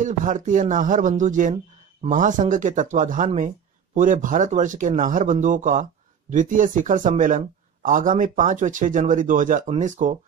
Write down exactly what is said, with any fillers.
अखिल भारतीय नाहर बंधु जैन महासंघ के तत्वाधान में पूरे भारतवर्ष के नाहर बंधुओं का द्वितीय शिखर सम्मेलन आगामी पाँच व छह जनवरी दो हजार उन्नीस को